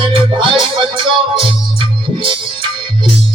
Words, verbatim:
मेरे भाई बच्चों